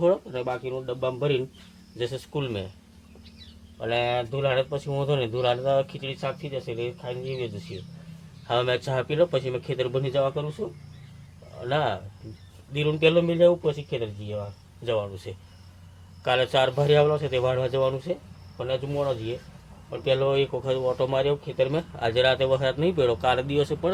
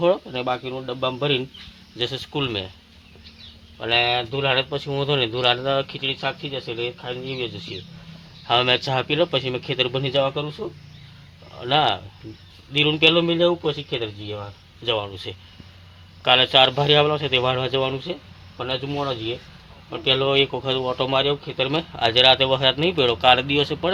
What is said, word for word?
થોડોક અને બાકીનું ડબ્બામાં ભરીને જશે સ્કૂલ મેં. અને ધુરાડે પછી વાંધો નહીં, ધુરાડે ખીચડી શાક થઈ જશે એટલે ખાઈને એવી જશે. હવે મેં ચા પી લો, પછી મેં ખેતર બની જવા કરું છું. ના દીરું પહેલો મિલ જવું, પછી ખેતર જવા જવાનું છે. કાલે ચાર ભારી આવેલો છે તે વાળવા જવાનું છે, પણ હજુ મોડા જઈએ. પણ પહેલો એક વખત ઓટો માર્યો ખેતરમાં. આજે રાતે વરસાદ નહીં પડ્યો, કાલે દિવસે પડે